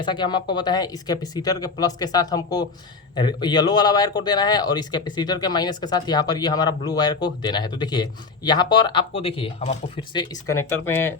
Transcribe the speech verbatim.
जैसा कि हम आपको बताएं, इस कैपेसिटर के प्लस के साथ हमको येलो वाला वायर को देना है और इस कैपेसिटर के माइनस के साथ यहाँ पर ये यह हमारा ब्लू वायर को देना है। तो देखिए यहाँ पर आपको देखिए हम आपको फिर से इस कनेक्टर पे